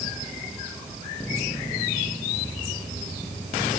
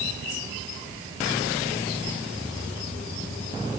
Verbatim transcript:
(no speech)